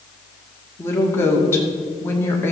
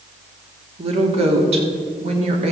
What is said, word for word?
Little goat, when you're